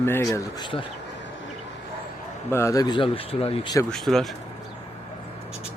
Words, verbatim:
Meye geldi kuşlar. Bayağı da güzel uçtular, yüksek uçtular.